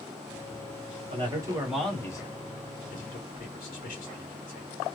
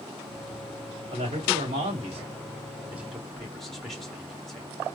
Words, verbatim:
A letter to Armand, he said, as he took the paper suspiciously.